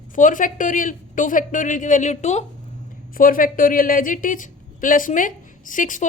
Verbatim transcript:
four factorial, two factorial की value to, four factorial as it is, plus में six